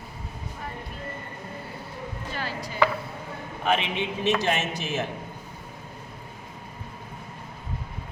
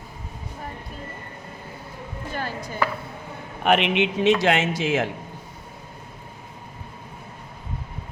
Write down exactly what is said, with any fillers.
ఆ రెండింటిని జాయిన్ చేయాలి.